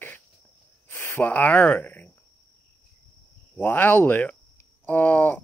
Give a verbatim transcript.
firing wildly. Uh,